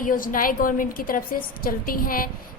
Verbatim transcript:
योजनाएं गवर्नमेंट की तरफ से चलती हैं